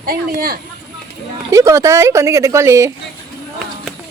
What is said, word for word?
Anh đi ạ. Đi cô tới, còn đi cái tới cô lì.